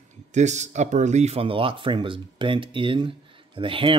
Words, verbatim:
this upper leaf on the lock frame was bent in, and the hammer